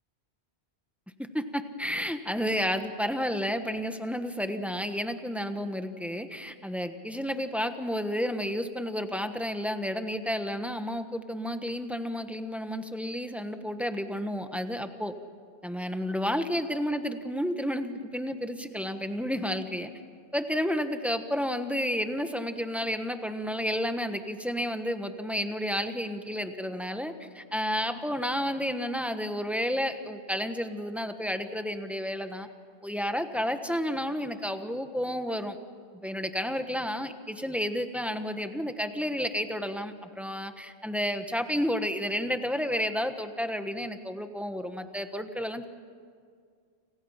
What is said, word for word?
அது அது பரவால்ல. இப்ப நீங்க சொன்னது சரிதான். எனக்கும் இந்த அனுபவம் இருக்கு. அந்த கிச்சன்ல போய் பார்க்கும்போது, நம்ம யூஸ் பண்ணதுக்கு ஒரு பாத்திரம் இல்ல, அந்த இடம் நீட்டா இல்லன்னா, அம்மாவ கூப்பிட்டு, "அம்மா கிளீன் பண்ணுமா, கிளீன் பண்ணுமான்னு" சொல்லி சண்ட போட்டு அப்படி பண்ணுவோம். அது அப்போ. நம்ம நம்மளோட வாழ்க்கைய திருமணத்திற்கு முன், திருமணத்திற்கு பின்னு பிரிச்சுக்கலாம் பெண்களுடைய வாழ்க்கைய. இப்ப திருமணத்துக்கு அப்புறம் வந்து என்ன சமைக்கணும்னாலும், என்ன பண்ணணும்னாலும் எல்லாமே அந்த கிச்சனே வந்து மொத்தமா என்னுடைய ஆளுகையின் கீழ இருக்கிறதுனால, அ அப்போ நான் வந்து என்னன்னா, அது ஒரு வேள கலைஞ்சிருந்ததுன்னா, அத போய் அடுக்குறது என்னுடைய வேல தான். யாராவது கலாய்ச்சாங்கன்னாலும் எனக்கு அவ்ளோ கோவம் வரும். இப்ப என்னுடைய கணவருக்குலாம் கிச்சன்ல எதுக்கெல்லாம் அனுமதி அப்டின்னா, அந்த கட்லரியில கை தொடலாம். அப்புறம் அந்த சாப்பிங் போர்டு இது ரெண்ட தவிர வேற ஏதாவது தொட்டாரு அப்டின்னா, எனக்கு அவ்ளோ கோவம் வரும். மத்த பொருட்கள் எல்லாம்